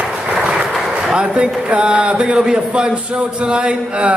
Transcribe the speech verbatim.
I think, uh, I think it'll be a fun show tonight. Uh,